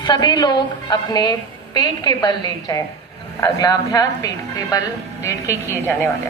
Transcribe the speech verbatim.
सभी लोग अपने पेट के बल लेट जाएं। अगला अभ्यास पेट के बल लेट के किए जाने वाले